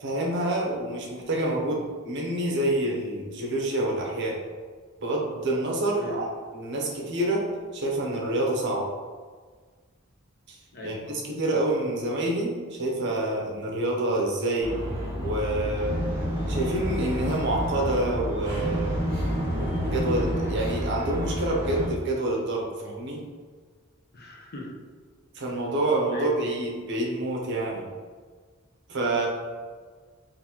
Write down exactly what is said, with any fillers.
فاهمها ومش محتاجة مجهود مني زي الجيولوجيا والأحياء. بغض النظر، ايوه ناس كتيرة شايفة إن الرياضة صعبة. يعني ايوه. ناس كتيرة أوي من زمايلي شايفة إن الرياضة إزاي، وشايفين إنها معقدة، وجدول يعني عندهم مشكلة بجد في جدول الضرب، فاهمني؟ فالموضوع الموضوع ايوه بعيد بعيد موت يعني. ف